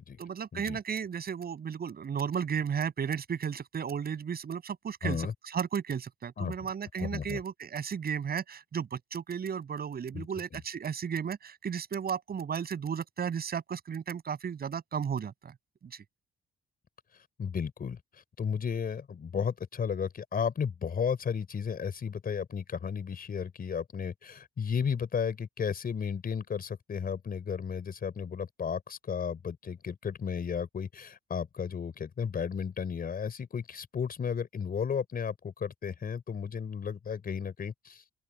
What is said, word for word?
जी, तो मतलब कहीं न जी। कहीं जैसे वो बिल्कुल नॉर्मल गेम है, पेरेंट्स भी खेल सकते हैं, ओल्ड एज भी स मतलब सब कुछ खेल हाँ, सक हर कोई खेल सकता है। तो हाँ, मेरा मानना है कहीं हाँ, न हाँ, कहीं हाँ। वो एक ऐसी गेम है, जो बच्चों के लिए और बड़ों के लिए जी, बिल्कुल एक जी। अच्छी ऐसी गेम है कि जिसमें वो आपको मोबाइल से दूर रखता है, जिससे आपका स्क्रीन टाइम काफ़ी ज़्यादा कम हो जाता है। जी। बिल्कुल। तो मुझे बहुत अच्छा लगा कि आपने बहुत सारी चीज़ें ऐसी बताई, अपनी कहानी भी शेयर की, आपने ये भी बताया कि कैसे मेंटेन कर सकते हैं अपने घर में। जैसे आपने बोला पार्क्स का, बच्चे क्रिकेट में या कोई आपका जो क्या कहते हैं बैडमिंटन या ऐसी कोई स्पोर्ट्स में अगर इन्वॉल्व अपने आप को करते हैं, तो मुझे लगता है कहीं न कहीं